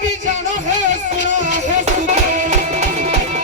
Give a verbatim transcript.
जाना है सुना है